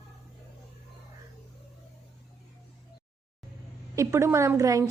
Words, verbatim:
ఇప్పుడు మనం గ్రైండ్